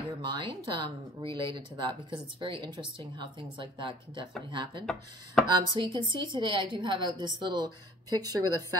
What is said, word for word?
your mind um, related to that, because it's very interesting how things like that can definitely happen. Um, so you can see today I do have out this little picture with a